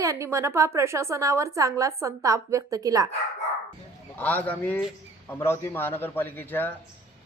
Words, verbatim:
यांनी मनपा प्रशासनावर चांगलाच संताप व्यक्त केला। आज आम्ही अमरावती महानगरपालिकेच्या